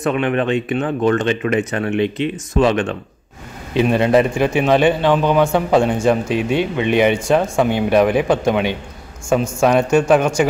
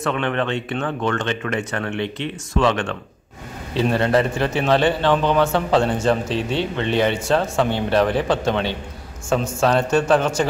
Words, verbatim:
സ്വർണ്ണവില അറിയിക്കുന്ന gold rate today ചാനലിലേക്ക് സ്വാഗതം. ഇന്ന് രണ്ടായിരത്തി ഇരുപത്തിനാല് നവംബർ മാസം പതിനഞ്ചാം തീയതി വെള്ളിയാഴ്ച, സമയം രാവിലെ പത്ത് മണി. സംസ്ഥാനത്ത് തകർച്ചകൾ